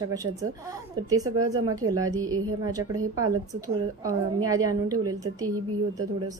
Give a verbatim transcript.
कशाचं तर ते सगळं जमा केलं आधी. हे माझ्याकडे हे पालकचं थोडं मी आधी आणून ठेवलेलं तर तेही बी होतं थोडंसं.